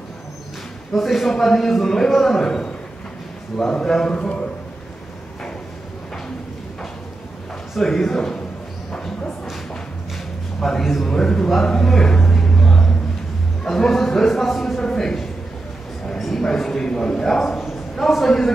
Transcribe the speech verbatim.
Vocês são padrinhos do noivo ou da noiva? Do lado dela, por favor. Sorriso. Padrinhos do noivo do lado do noivo. As mãos dos dois passinhos para frente. Aí, mais um dedo no olhar. Dá um sorriso aqui.